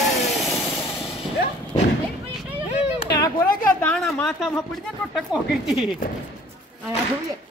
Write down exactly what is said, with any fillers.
દાણા માથામાં પડી જાય તો ટકો કરી.